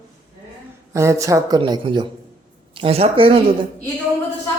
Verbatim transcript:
અહીંયા સાફ કરી નાખ્યું જો અહીંયા સાફ કરી નાખ્યું તો એ તો હું બધું સાફ